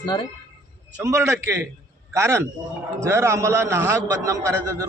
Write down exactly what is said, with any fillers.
शंभर टक्के. कारण जर आम्हाला नाहक बदनाम करायचं जर